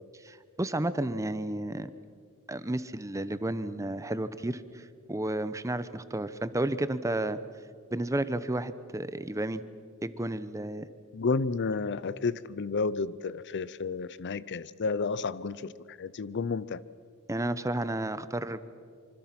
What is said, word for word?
بُص عامةً يعني أ ميسي ال الأجوان حلوة كتير، ومش هنعرف نختار، فأنت قُل لي كده أنت بالنسبة لك لو في واحد يبقى مين؟ إيه الجون ال جون أتلتيك بالباو ضد في في في نهائي الكاس، ده ده أصعب جون شُفته في حياتي وجون ممتع. يعني أنا بصراحة أنا هاختار